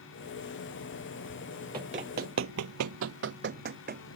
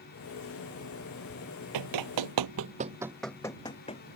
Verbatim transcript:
(no speech)